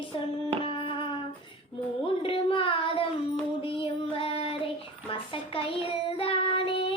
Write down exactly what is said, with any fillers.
சொன்னா மூன்று மாதம் முடியும் வரை மசக்கையில் தானே